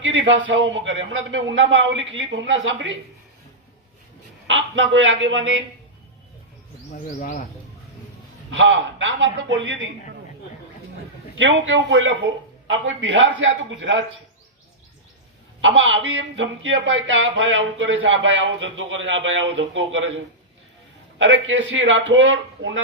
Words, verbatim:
ભાષાઓમાં કરે. હમણાં તમે ઉનામાં આવેલી ક્લિપ હમણાં સાંભળી? આપના કોઈ આગેવાને? હા, નામ આપણે બોલીએ નહીં. કેવું કેવું બોલ્યા? આ કોઈ બિહાર છે, આ તો ગુજરાત છે. આમાં આવી એમ ધમકી અપાય કે આ ભાઈ આવું કરે છે, આ ભાઈ આવો ધંધો કરે છે, આ ભાઈ આવો ધંધો કરે છે. અરે કેસી રાઠોડ ઉના